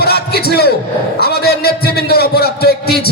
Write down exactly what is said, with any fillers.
অপরাধ কি ছিল? আমাদের নেতৃবৃন্দের অপরাধ তো একটি